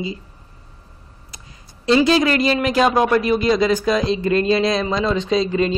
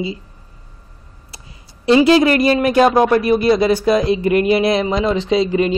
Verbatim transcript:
इनके ग्रेडियंट में क्या प्रॉपर्टी होगी, अगर इसका एक ग्रेडियंट है एम वन और इसका एक ग्रेडियंट